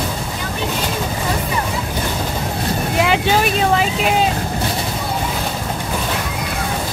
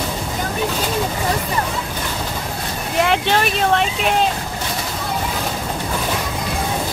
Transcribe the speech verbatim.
Yeah, Joey, you like it?